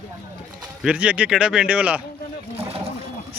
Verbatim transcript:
ਵੀਰ ਜੀ ਅੱਗੇ ਕਿਹੜਾ ਪਿੰਡ ਹੈ ਵਾਲਾ?